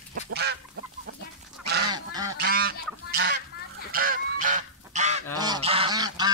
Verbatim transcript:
(no speech)